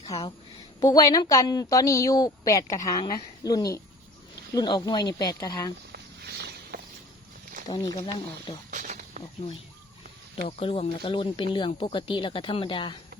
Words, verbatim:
ขาวปลูกไว้น้ำกันตอนนี้อยู่แปดกระถางนะรุ่นนี้รุ่นออกหน่วยนี่แปดกระถางตอนนี้กำลังออกดอกออกหน่วยดอกกระรวงแล้วก็รุ่นเป็นเหลืองปกติแล้วก็ธรรมดา